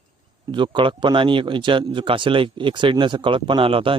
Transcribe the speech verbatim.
जो कडकपणा आणि याच्या जो काशीला एक, एक साईडनं असं कडकपणा आला होता